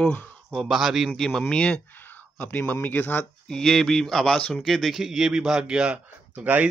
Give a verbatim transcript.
वो बाहर ही इनकी मम्मी है अपनी मम्मी के साथ। ये भी आवाज़ सुन के देखिए ये भी भाग गया। तो गाइस